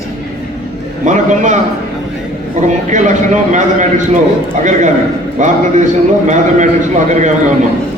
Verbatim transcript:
మనకున్న ఒక ముఖ్య లక్షణం మ్యాథమెటిక్స్లో అగ్రగామి, భారతదేశంలో మ్యాథమెటిక్స్లో అగ్రగామిగా ఉన్నాం.